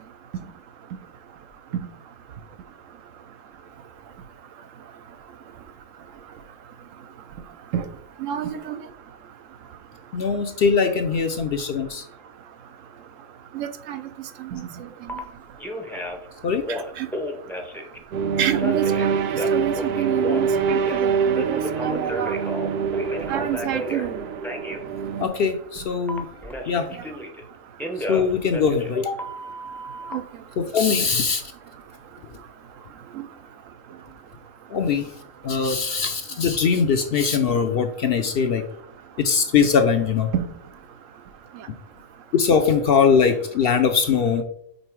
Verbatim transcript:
Now is it okay? No, still I can hear some disturbance. Which kind of disturbance you can hear? You have Sorry? one old message. Which kind of disturbance you can hear when speak together because I'm, uh, I'm inside the room. Thank you. Okay, so yeah, Message deleted. so we can go ahead, right? Okay. So for me, for me, uh, the dream destination, or what can I say, like it's Switzerland. You know, Yeah. it's often called like land of snow,